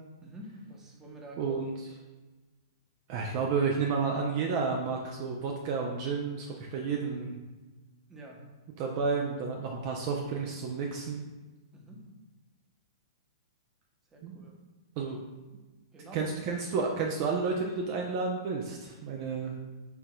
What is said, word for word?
Mhm. Was wollen wir da Und äh, ich glaube, ich nehme mal an, jeder mag so Wodka und Gin, ist glaube ich bei jedem Ja. mit dabei. Und dann halt noch ein paar Softdrinks zum Mixen. Mhm. Sehr cool. Also, Genau. kennst, kennst du, kennst du alle Leute, die du mit einladen willst? Meine